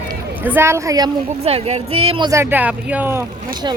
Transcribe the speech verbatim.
জাল খাইয়া মুগুক জায়গার যে মজার ডাব ইয় মাশাআল্লাহ।